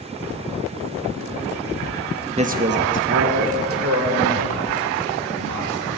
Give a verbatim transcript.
This was entirely correct.